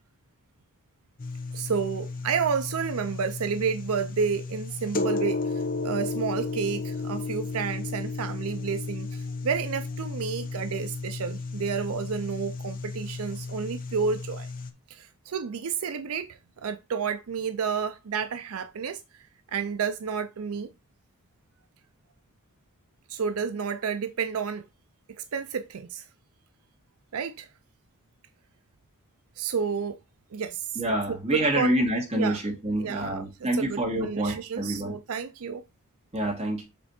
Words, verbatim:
So I also remember celebrate birthday in simple way, a small cake, a few friends and family blessing were enough to make a day special. There was a no competitions, only pure joy. So these celebrate uh, taught me the that happiness and does not me so does not uh, depend on expensive things, right? So yes, Yeah, food we had a really con- nice yeah, conversation. yeah, Uh, it's Thank a you for good your points, conversation. everyone. So thank you. Yeah, thank you.